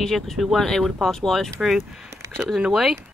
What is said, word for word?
easier because we weren't able to pass wires through because it was in the way.